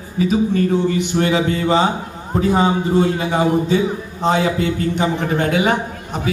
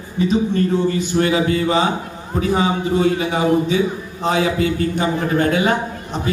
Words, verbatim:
නිදුක් නිරෝගී සුවය ලැබේවා. පොඩි හාමුදුරුවෝ ඊළඟ අවුරුද්දේ ආය අපේ පින්කමකට වැඩලා